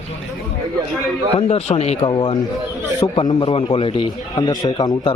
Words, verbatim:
પંદરસો ને એકાવન સુપર નંબર વન ક્વોલિટી પંદરસો એકાવન ઉતાર